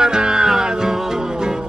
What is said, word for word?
(no speech)